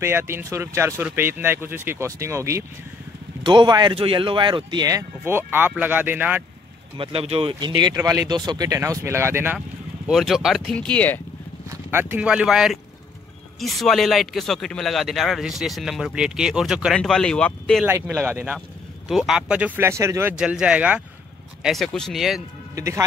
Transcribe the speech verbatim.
रुपये या तीन सौ रुपये चार सौ रुपये इतना कुछ इसकी कॉस्टिंग होगी। दो वायर जो येलो वायर होती हैं वो आप लगा देना, मतलब जो इंडिकेटर वाली दो सॉकेट है ना उसमें लगा देना। और जो अर्थिंग की है, अर्थिंग वाली वायर इस वाले लाइट के सॉकेट में लगा देना रजिस्ट्रेशन नंबर प्लेट के। और जो करंट वाले वो आप टेल लाइट में लगा देना, तो आपका जो फ्लैशर जो है जल जाएगा। ऐसे कुछ नहीं है, दिखा